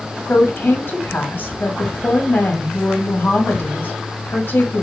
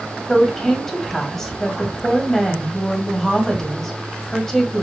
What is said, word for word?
So it came to pass that the poor men who were Mohammedans, particularly